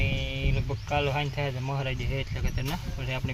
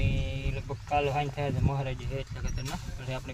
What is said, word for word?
લગભગ કાલ હાઈ થાય છે મહારાજી હે એટલે કે ના પછી આપણે